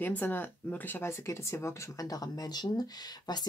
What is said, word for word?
dem Sinne, möglicherweise geht es hier wirklich um andere Menschen, was